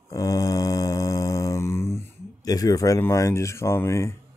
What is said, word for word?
Um, if you're a friend of mine, just call me.